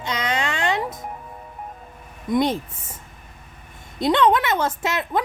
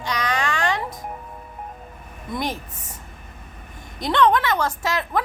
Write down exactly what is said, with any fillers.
and meat. You know, when I was ter- when